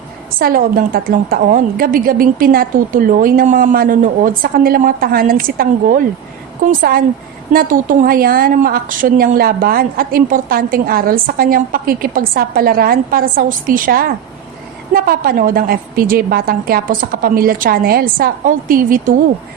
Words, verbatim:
Sa loob ng tatlong taon, gabi-gabing pinatutuloy ng mga manonood sa kanilang mga tahanan si Tanggol, kung saan natutunghayan ang mga aksyon niyang laban at importanteng aral sa kanyang pakikipagsapalaran para sa hustisya. Napapanood ang F P J Batang Quiapo sa Kapamilya Channel sa All T V two